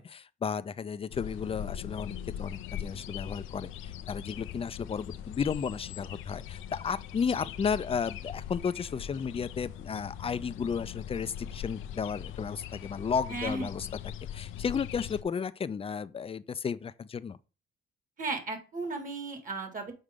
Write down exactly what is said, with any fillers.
বা দেখা যায় যে ছবিগুলো আসলে অনেক ক্ষেত্রে অনেক কাজে আসলে ব্যবহার করে। তারা যেগুলো কিনা আসলে পরবর্তীতে বিড়ম্বনার শিকার হতে হয়। তা আপনি আপনার আ এখন তো হচ্ছে সোশ্যাল মিডিয়াতে আ আইডি গুলোর আসলে একটা রেস্ট্রিকশন দেওয়ার একটা ব্যবস্থা থাকে বা লক হ্যাঁ, দেওয়ার হ্যাঁ। ব্যবস্থা থাকে। সেগুলো কি আসলে করে রাখেন আ এটা সেভ রাখার জন্য? হ্যাঁ, এখন আমি আ যাবে